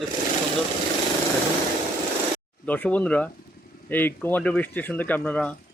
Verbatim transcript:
খুব সুন্দর দেখুন দর্শক বন্ধুরা, এই কুমারডুবি স্টেশন থেকে আপনারা